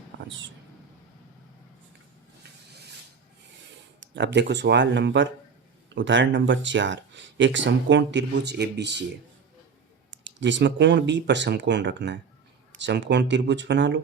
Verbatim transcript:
अब देखो सवाल नंबर उदाहरण नंबर चार। एक समकोण त्रिभुज ए बी सी है जिसमें कोण बी पर समकोण रखना है। समकोण त्रिभुज बना लो।